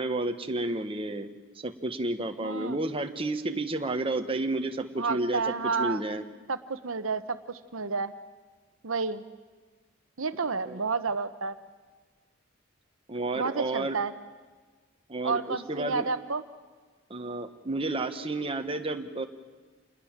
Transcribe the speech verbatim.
बहुत अच्छी लाइन बोली है, सब कुछ नहीं पा पाओगे, वो हाँ, हर चीज के पीछे भाग रहा होता है कि मुझे सब कुछ मिल भागता जाए, है, सब कुछ मिल हाँ। जाए। सब कुछ मिल जाए, सब कुछ मिल जाए। वही। ये तो है, बहुत ज्यादा होता है। और बहुत अच्छा और लगता है। और और कौन सी उसके सीन बाद याद है आपको? अ, मुझे लास्ट सीन याद है जब